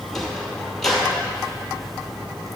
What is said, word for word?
(no speech)